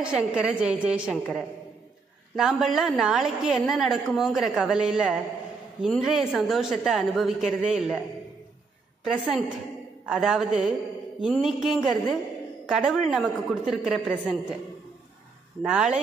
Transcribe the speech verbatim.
சங்கர ஜெய ஜெயசங்கர. நாம்பெல்லாம் நாளைக்கு என்ன நடக்குமோங்கிற கவலையில் இன்றைய சந்தோஷத்தை அனுபவிக்கிறதே இல்லை. ப்ரெசண்ட், அதாவது இன்னைக்குங்கிறது கடவுள் நமக்கு கொடுத்துருக்கிற ப்ரெசண்ட்டு. நாளை